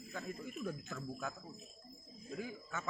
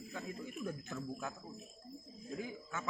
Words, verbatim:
kan itu itu udah terbuka terus. Jadi kapan